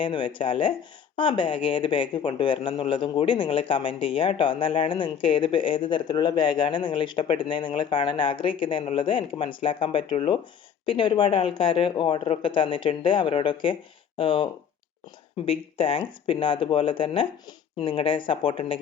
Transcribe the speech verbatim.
എന്ന് വെച്ചാൽ ആ ബാഗ് ഏത് ബാഗ് കൊണ്ടുവരണം എന്നുള്ളതും കൂടി നിങ്ങൾ കമൻറ്റ് ചെയ്യുക കേട്ടോ. എന്നാലാണ് നിങ്ങൾക്ക് ഏത് ഏത് തരത്തിലുള്ള ബാഗാണ് നിങ്ങൾ ഇഷ്ടപ്പെടുന്നത്, നിങ്ങൾ കാണാൻ ആഗ്രഹിക്കുന്നത് എന്നുള്ളത് എനിക്ക് മനസ്സിലാക്കാൻ പറ്റുള്ളൂ. പിന്നെ ഒരുപാട് ആൾക്കാർ ഓർഡറൊക്കെ തന്നിട്ടുണ്ട്, അവരോടൊക്കെ ബിഗ് താങ്ക്സ്. പിന്നെ അതുപോലെ തന്നെ നിങ്ങളുടെ സപ്പോർട്ട് ഉണ്ടെങ്കിൽ